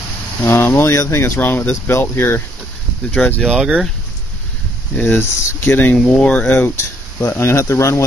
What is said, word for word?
Um, only other thing that's wrong with this belt here that drives the auger is getting wore out, but I'm going to have to run one